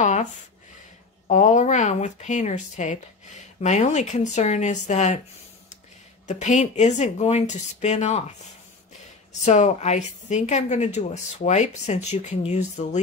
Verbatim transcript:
off all around with painter's tape. My only concern is that the paint isn't going to spin off. So I think I'm going to do a swipe, since you can use the leaf